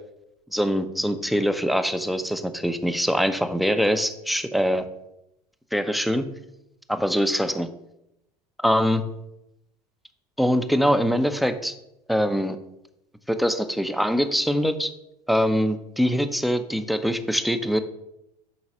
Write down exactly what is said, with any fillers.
so ein, so ein Teelöffel Asche. So ist das natürlich nicht. So einfach wäre es, sch- äh, wäre schön, aber so ist das nicht. Ähm, und genau, im Endeffekt ähm, wird das natürlich angezündet. Ähm, die Hitze, die dadurch besteht, wird